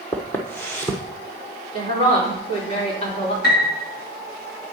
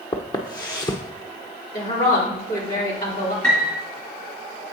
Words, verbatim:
The Haran, who had married Athaliah,